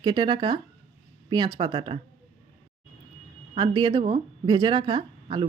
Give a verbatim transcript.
কেটে রাখা পেঁয়াজ পাতাটা আর দিয়ে দেবো ভেজে রাখা আলু